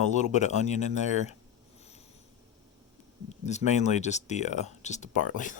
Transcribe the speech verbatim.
A little bit of onion in there. It's mainly just the uh, just the barley